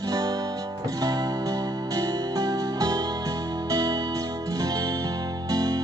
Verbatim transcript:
(no speech)